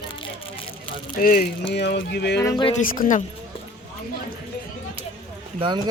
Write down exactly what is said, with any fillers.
మనం కూడా తీసుకుందాం.